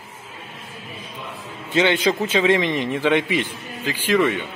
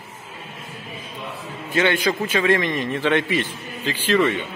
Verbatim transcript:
Кира, еще куча времени, не торопись. Фиксируй ее.